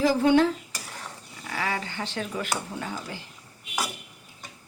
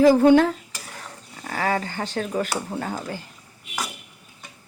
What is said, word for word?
ভুনা আর হাঁসের গোশত ভুনা হবে।